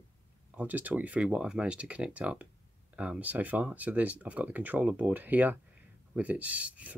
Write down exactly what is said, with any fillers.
I'll just talk you through what I've managed to connect up um, so far. So there's I've got the controller board here with its